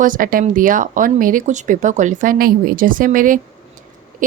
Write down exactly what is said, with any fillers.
First attempt दिया और मेरे कुछ पेपर क्वालिफाई नहीं हुए। जैसे मेरे